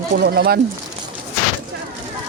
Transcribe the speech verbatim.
Puno naman.